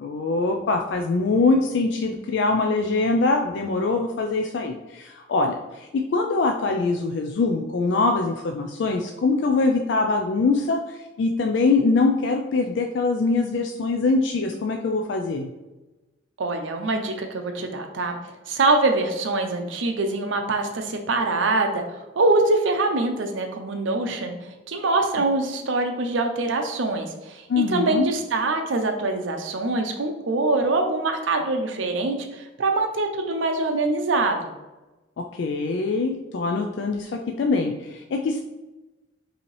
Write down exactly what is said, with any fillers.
Opa, faz muito sentido criar uma legenda. Demorou, vou fazer isso aí. Olha, e quando eu atualizo o resumo com novas informações, como que eu vou evitar a bagunça e também não quero perder aquelas minhas versões antigas? Como é que eu vou fazer? Olha, uma dica que eu vou te dar, tá? Salve versões antigas em uma pasta separada ou use ferramentas, né, como o Notion, que mostram os históricos de alterações. E também Uhum. destaque as atualizações com cor ou algum marcador diferente para manter tudo mais organizado. Ok, estou anotando isso aqui também. É que